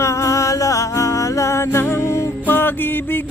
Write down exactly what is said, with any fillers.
Alaala ng pag-ibig